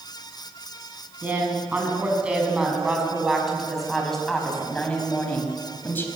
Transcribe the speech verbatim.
Then, on the fourth day of the month, Ross will walk into his father's office at nine in the morning. When she